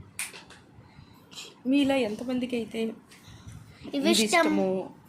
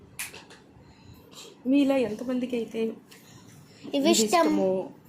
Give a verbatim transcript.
మీలో ఎంతమందికి అయితే ఇవి ఇష్టమో